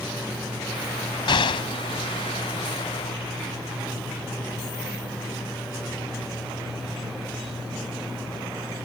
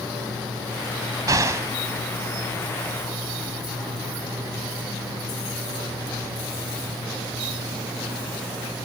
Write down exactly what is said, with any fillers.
(no speech)